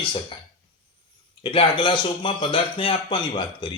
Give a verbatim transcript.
શકાય. એટલે આગલા શ્લોકમાં પદાર્થને આપવાની વાત કરી.